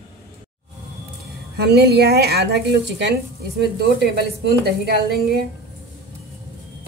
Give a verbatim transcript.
हमने लिया है आधा किलो चिकन, इसमें दो टेबल स्पून दही डाल देंगे।